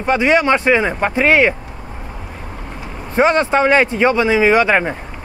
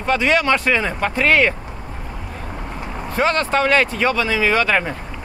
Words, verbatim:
По две машины, по три. Все заставляйте ебаными ведрами.